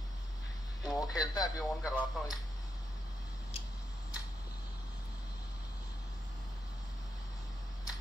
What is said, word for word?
वो खेलता है, अभी ऑन करवाता हूँ।